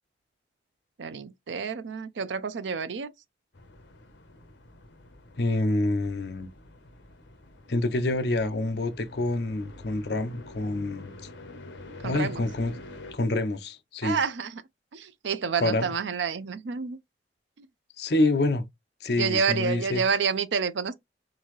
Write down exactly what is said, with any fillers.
La linterna. ¿Qué otra cosa llevarías? Em, Siento que llevaría un bote con, con ram, con, Con ay, con, remos. con, con remos, sí, Ah, listo, para no estar para, más en la isla. sí, bueno, Yo si, si me llevaría, yo dice, llevaría mi teléfono